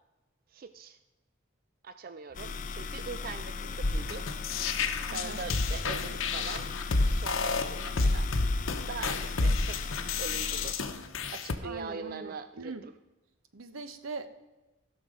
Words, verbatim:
hiç açamıyorum. Çünkü internetim kötüydü. Sonra da işte evlilik falan. Daha işte tek oyunculu açık dünya oyunlarına girdim. Biz de işte